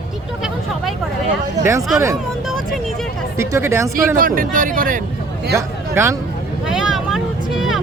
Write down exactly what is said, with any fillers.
TikTok এখন সবাই করে ভাইয়া। ডান্স করেন? মন্দ হচ্ছে নিজের কাছে। টিকটকে ডান্স করেন আপু? কন্টেন্ট তৈরি করেন? গান? ভাইয়া আমার হচ্ছে